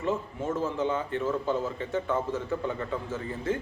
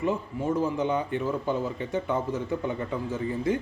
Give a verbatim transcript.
లో మూడు వందల ఇరవై రూపాయల వరకు అయితే టాప్ ధర అయితే పలకటం జరిగింది.